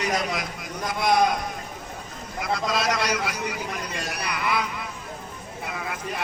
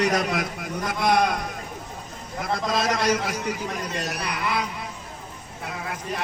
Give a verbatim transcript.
dapat naka nakaparada kayo kasi di man nila na ha. Nakakasi